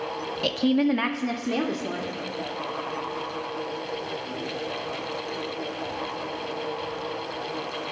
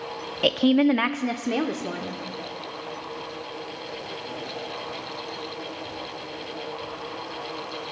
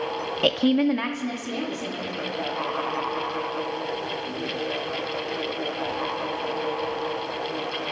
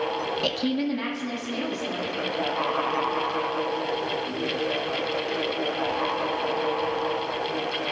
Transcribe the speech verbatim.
It came in the Maxinex mail this morning.